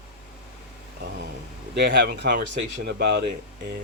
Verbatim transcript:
Um, they're having conversation about it, and